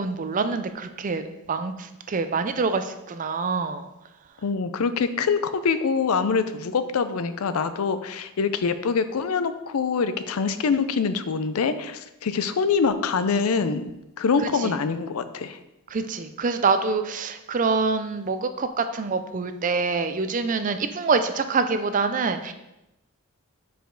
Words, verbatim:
건 몰랐는데 그렇게 많, 그렇게 많이 들어갈 수 있구나. 어, 그렇게 큰 컵이고 아무래도 무겁다 보니까 나도 이렇게 예쁘게 꾸며놓고 이렇게 장식해 놓기는 좋은데 되게 손이 막 가는 그런 컵은 그치, 아닌 것 같아. 그치. 그래서 나도 그런 머그컵 같은 거 볼 때 요즘에는 이쁜 거에 집착하기보다는